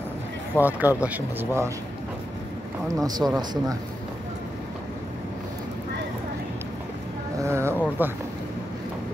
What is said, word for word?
Fuat qardaşımız var. Ondan sonrasına e, orada